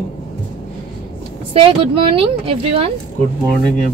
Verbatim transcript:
Say good morning, everyone. Good morning, everyone.